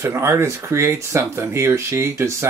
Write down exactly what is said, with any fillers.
If an artist creates something, he or she should sign